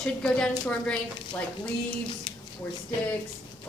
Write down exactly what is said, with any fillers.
should go down a storm drain, like leaves or sticks